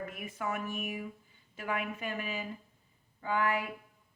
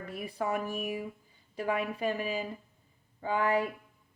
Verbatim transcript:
abuse on you, Divine Feminine, right?